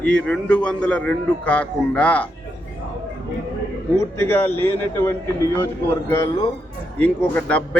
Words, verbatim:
ఈ రెండు వందల రెండు కాకుండా పూర్తిగా లేనటువంటి నియోజకవర్గాల్లో ఇంకొక డెబ్బై